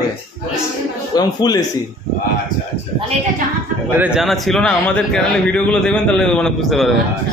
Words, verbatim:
ফুল AC. আচ্ছা আচ্ছা, এটা জানা ছিল না, আমাদের চ্যানেলে ভিডিওগুলো দেখবেন তাহলে মানে বুঝতে পারবেন।